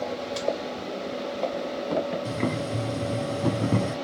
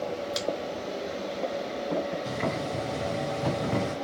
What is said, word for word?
(no speech)